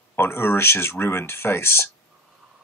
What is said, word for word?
on Urash's ruined face.